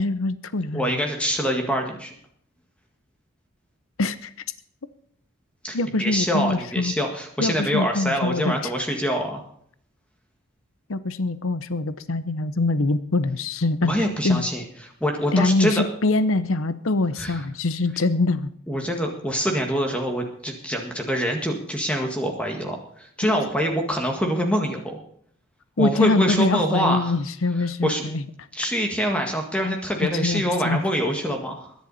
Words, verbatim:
是不是吐出来？我应该是吃了一半进去。要不是你别笑，你别笑，我现在没有耳塞了，我今天晚上怎么睡觉啊？要不是你跟我说，我都不相信还有这么离谱的事。我也不相信，我我当时真的编的，想要逗我笑，这是真的。我真的，我四点多的时候，我这整整个人就就陷入自我怀疑了，就让我怀疑我可能会不会梦游，我会不会说梦话，我睡一天晚上，第二天特别累，是因为我晚上梦游去了吗？